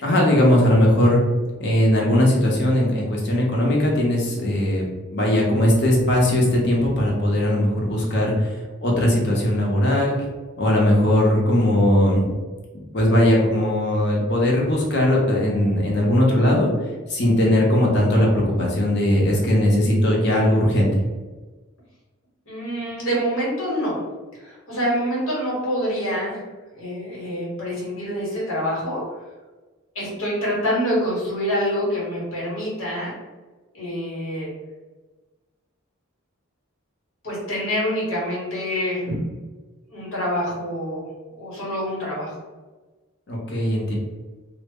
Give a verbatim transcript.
Ajá, digamos, a lo mejor en alguna situación en en cuestión económica tienes, eh, vaya, como este espacio, este tiempo para poder, a lo mejor, buscar otra situación laboral, o a lo mejor como, pues vaya, como el poder buscar en en algún otro lado, sin tener como tanto la preocupación de: "Es que necesito ya algo urgente". Mm, de momento no. O sea, de momento no podría, eh eh, prescindir de este trabajo. Estoy tratando de construir algo que me permita, eh pues, tener únicamente un trabajo, o solo un trabajo. Okey, enti